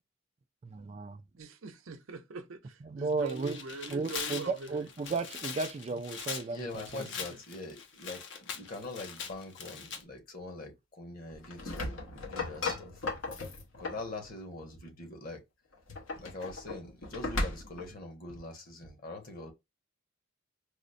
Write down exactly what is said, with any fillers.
Wow. No, we, we, we, we, got, we, we got we got to John. Yeah, my point is that yeah, like you cannot like bank on like someone like Cunha again to do that stuff. Because that last season was ridiculous. Like like I was saying, you just look at this collection of goals last season. I don't think it was